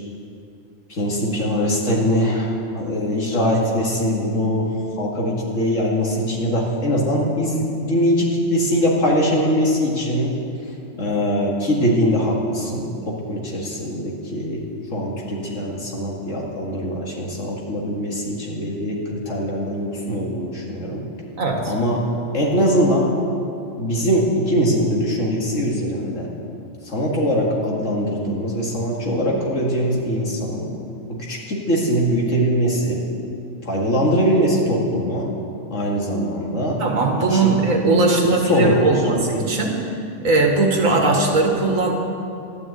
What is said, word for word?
piyanistin piyano resitalini e, icra etmesi, bunu halka ve kitleye yayması için ya da en azından biz dinleyici kitlesiyle paylaşabilmesi için e, ki dediğinde haklısın, toplum içerisindeki şu an tüketilen sanat diye adlandırılan şeyin sanat olabilmesi için belli kriterlerden yoksun olduğunu düşünüyorum. Evet. Ama en azından bizim ikimizin de düşüncesi üzerinde sanat olarak adlandırdığımız ve sanatçı olarak kabul edeceğimiz bir insanın bu küçük kitlesini büyütebilmesi, faydalandırabilmesi toplumu aynı zamanda. Tamam, bunun e, ulaşılabilir olması için e, bu tür araçları kullan